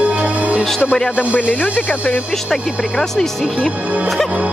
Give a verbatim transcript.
чтобы рядом были люди, которые пишут такие прекрасные стихи.